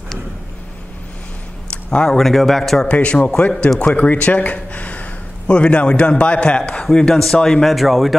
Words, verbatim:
All right, we're going to go back to our patient real quick, do a quick recheck. What have we done? We've done BiPAP, we've done Solu-Medrol, we've done